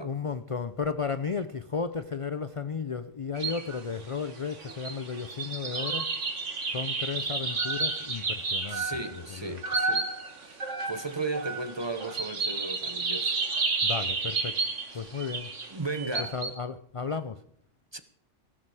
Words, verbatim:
Un montón. Pero para mí el Quijote, el Señor de los Anillos y hay otro de Robert Grace que se llama El Bellocinio de Oro. Son tres aventuras impresionantes. Sí, sí, sí. Pues otro día te cuento algo sobre el Señor de los Anillos. Vale, perfecto. Pues muy bien. Venga. Pues ha, ha, hablamos.